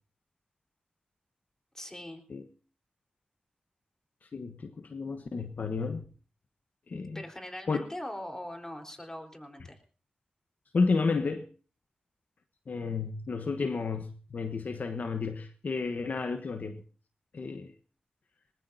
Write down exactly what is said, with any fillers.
Sí, Sí, sí, estoy escuchando más en español. Eh, pero bueno, generalmente o, o no, solo últimamente. últimamente, en los últimos veintiséis años, no, mentira, eh, nada, el último tiempo. Eh,